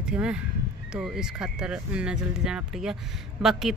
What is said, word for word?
थे मैं, तो इस खातर उन्हें जल्दी जाना पड़ गया। बाकी